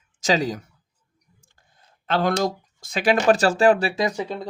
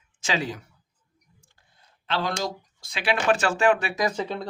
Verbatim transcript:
चलिए अब हम लोग सेकंड पर चलते हैं और देखते हैं सेकंड